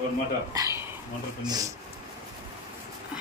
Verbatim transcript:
और मटर मटर पनीर